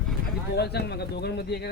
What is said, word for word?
आधी बोलायला सांग, मग दोघांमध्ये